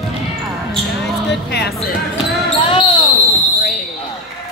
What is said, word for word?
Nice, good passes.